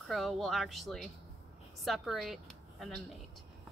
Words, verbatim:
crow will actually separate and then mate.